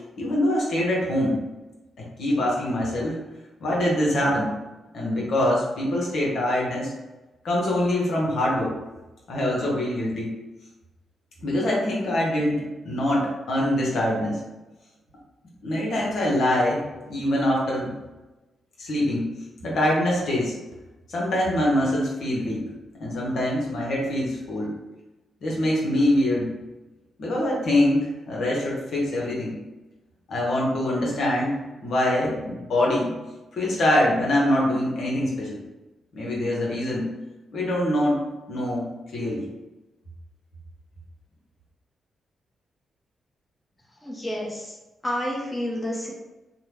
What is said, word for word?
Even though I stayed at home, I keep asking myself, why did this happen? And because people say tiredness comes only from hard work, I also feel guilty because I think I did not earn this tiredness. Many times I lie even after sleeping. The tiredness stays. Sometimes my muscles feel weak, and sometimes my head feels full. This makes me weird because I think rest should fix everything. I want to understand why body feels tired when I'm not doing anything special. Maybe there's a reason we don't not know clearly. Yes, I feel the same.